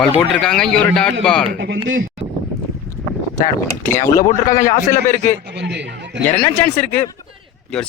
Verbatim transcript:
பால் போட்டிருக்காங்க. இங்க ஒரு டாட் பால் உள்ள போட்டிருக்காங்க. ஆசையில பேருக்கு என்ன சான்ஸ் இருக்கு.